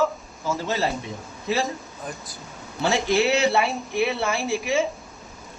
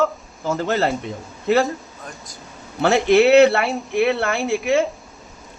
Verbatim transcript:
তখন দেখবো এই লাইন পেয়ে যাবো। ঠিক আছে, আচ্ছা, মানে এ লাইন এ লাইন একে